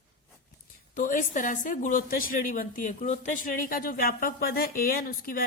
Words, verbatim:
तो इस तरह से गुणोत्तर श्रेणी बनती है। गुणोत्तर श्रेणी का जो व्यापक पद है ए एन, उसकी